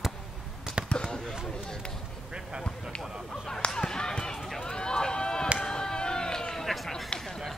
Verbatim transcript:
Next time.